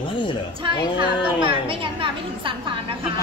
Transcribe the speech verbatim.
ใช่ค่ะประมาณไม่งั้นมาไม่ถึงซานฟรานนะคะ